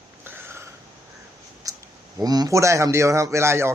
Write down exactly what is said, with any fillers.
ผมพูดได้คำเดียวครับเวลาออก